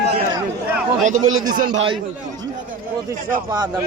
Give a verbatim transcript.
কত বলে দিচ্ছেন ভাই? পঁচিশশো পা দাম।